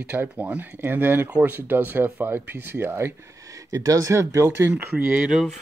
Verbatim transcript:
Type one. And then, of course, it does have five P C I. It does have built-in creative